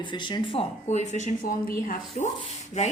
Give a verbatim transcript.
coefficient form. Coefficient form we have to write